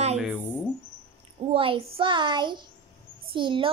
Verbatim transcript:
Wi-Fi. Wi-Fi. Silog.